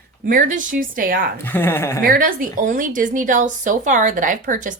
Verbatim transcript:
Merida's shoes stay on. Merida is the only Disney doll so far that I've purchased